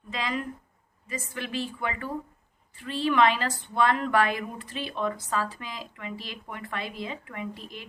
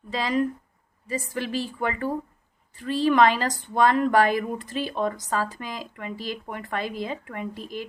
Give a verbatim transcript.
then this will be equal to three minus one by root three, और साथ में twenty-eight point five here, twenty-eight